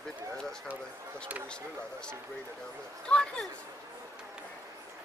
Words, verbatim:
Video, that's how they, that's what it used to look like. That's the arena down there. Tigers!